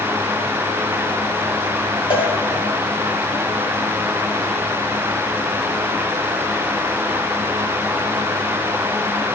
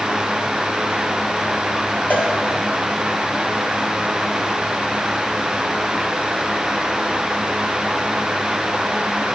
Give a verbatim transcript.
(no speech)